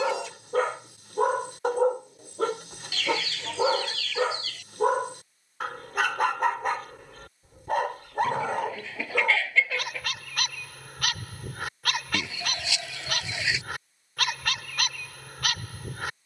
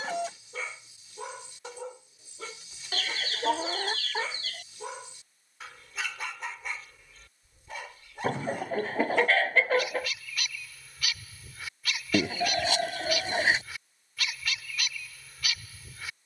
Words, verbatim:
(no speech)